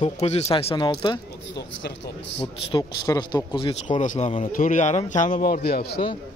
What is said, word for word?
to'qqiz yuz sakson olti o'ttiz to'qqiz qirq to'qqiz o'ttiz to'qqiz qirq to'qqizga chiqib olasizlar mana. to'rt yarim kami bor deyapsiz.